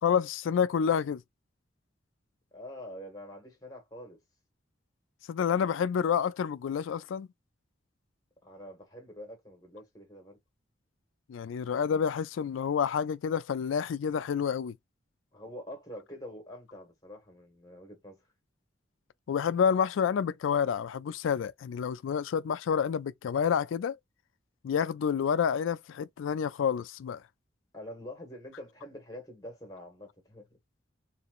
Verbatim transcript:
خلاص السنة كلها كده. اه يعني انا ما عنديش مانع خالص. صدق اللي انا بحب الرقاق اكتر من الجلاش اصلا. انا بحب الرقاق اكتر من الجلاش كده كده برضه. يعني الرقاق ده بحس ان هو حاجة كده فلاحي كده حلوة قوي. هو اطرى كده وامتع بصراحه من وجهه نظري. وبحب بقى المحشي ورق عنب بالكوارع، ما بحبوش سادة. يعني لو شوية شوية محشي ورق عنب بالكوارع كده بياخدوا الورق عنب في حتة تانية خالص بقى. انا ملاحظ ان انت بتحب الحاجات الدسمه عامه.